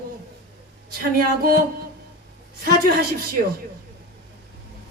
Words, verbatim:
참여하고 사죄하십시오.